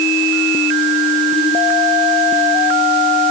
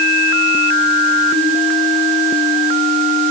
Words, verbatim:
(no speech)